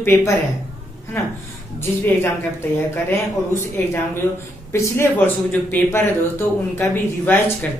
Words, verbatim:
paper है है ना, जिस भी एग्जाम का आप तैयार कर रहे हैं और उस एग्जाम को जो पिछले वर्षों के जो पेपर है दोस्तों उनका भी रिवाइज करते